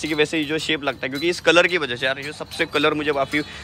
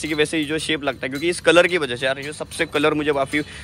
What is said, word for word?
कि वैसे ही जो शेप लगता है, क्योंकि इस कलर की वजह से यार, ये सबसे कलर मुझे काफी